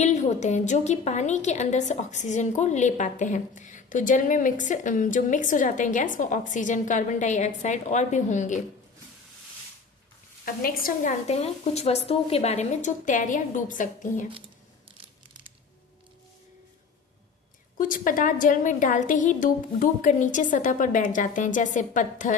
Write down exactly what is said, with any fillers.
Guild होते हैं जो कि पानी के अंदर से ऑक्सीजन को ले पाते हैं। तो जल में मिक्स जो मिक्स हो जाते हैं गैस वो ऑक्सीजन, कार्बन डाइऑक्साइड और भी होंगे। अब नेक्स्ट हम जानते हैं कुछ वस्तुओं के बारे में जो तैर या डूब सकती हैं। कुछ पदार्थ जल में डालते ही डूब डूब कर नीचे सतह पर बैठ जाते हैं, जैसे पत्थर,